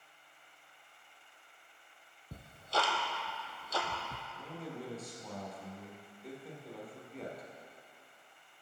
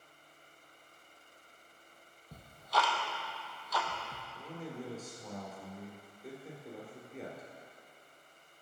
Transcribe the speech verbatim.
Only with a smile from you, they think that I forget.